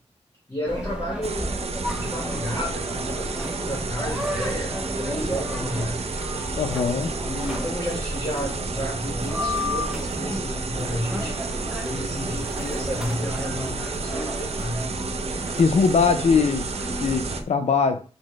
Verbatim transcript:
E era um trabalho de madrugada, cinco da tarde, três horas da manhã. Uhum. E como a gente já já viu isso em outras coisas da gente, eu decidi ter essa vida. Quis mudar de, de trabalho.